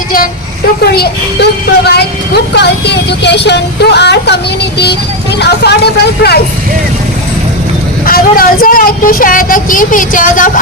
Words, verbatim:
To, create, to provide good quality education to our community in affordable price. I would also like to share the key features of